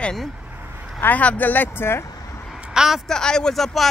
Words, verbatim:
And I have the letter. After I was a part